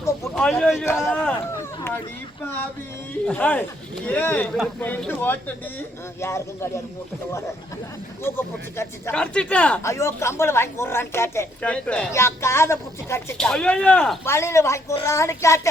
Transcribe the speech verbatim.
யாருக்கும் கிடையாது மூத்த மூக்க புடிச்சு கடிச்சிட்டா கடிச்சிட்டா ஐயோ கம்பள வாங்கி போடுறான்னு கேட்டேன் என் காதை புடிச்சு கடிச்சிட்டா வழியில வாங்கி போடுறான்னு கேட்டேன்.